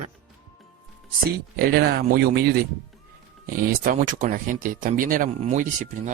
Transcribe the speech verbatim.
Sí, él era muy humilde, eh, estaba mucho con la gente, también era muy disciplinado.